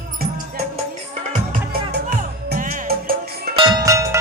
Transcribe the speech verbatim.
(no speech)